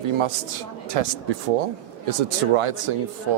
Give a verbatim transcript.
We must test before. Is it the right thing for